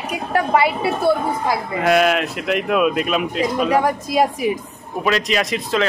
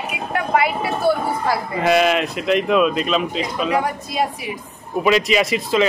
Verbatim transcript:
একটা বাইটে তরমুজ থাকবে। হ্যাঁ সেটাই তো দেখলাম, টেস্ট করলাম। আবার চিয়া সিডস, উপরে চিয়া সিডস চলে